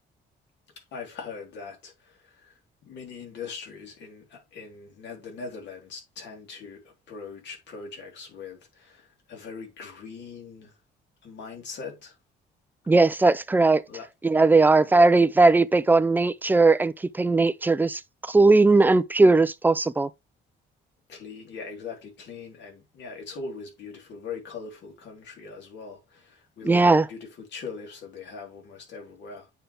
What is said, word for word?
I've heard that many industries in in ne- the Netherlands tend to approach projects with a very green mindset. Yes, that's correct. Like, Yeah, they are very, very big on nature and keeping nature as clean and pure as possible. clean, yeah, exactly, clean, and yeah, it's always beautiful, very colorful country as well, with all the Yeah, beautiful tulips that they have almost everywhere.